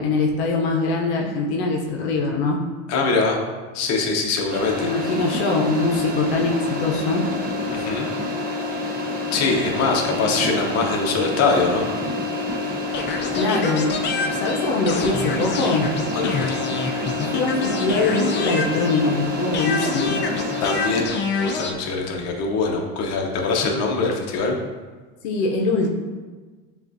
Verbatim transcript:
en el estadio más grande de Argentina, que es el River, ¿no? Ah, mira, sí, sí, sí, seguramente. Me imagino yo, un músico tan exitoso. Uh-huh. Sí, es más, capaz llenan más de un solo estadio, ¿no? Claro. ¿Sabes a dónde fui hace poco? ¿Dónde? Fui a un festival de música electrónica. También me gusta la música electrónica, qué bueno. ¿Te acordás el nombre del festival? Sí, el último.